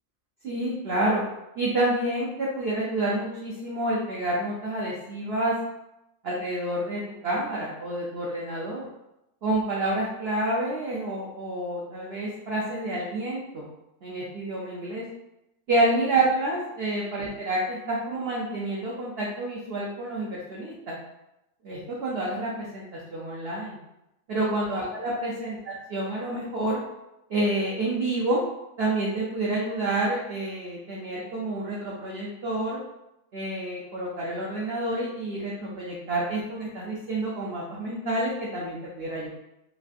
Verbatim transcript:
Sí, claro. Y también te pudiera ayudar muchísimo el pegar notas adhesivas alrededor de tu cámara o de tu ordenador, con palabras clave o, o tal vez frases de aliento en este idioma inglés, que al mirarlas eh, parecerá que estás como manteniendo contacto visual con los inversionistas. Esto cuando hagas la presentación online. Pero cuando hagas la presentación, a lo mejor, eh, en vivo, también te pudiera ayudar, eh, tener como un retroproyector, eh, colocar el ordenador y y retroproyectar esto que estás diciendo con mapas mentales, que también te pudiera ayudar.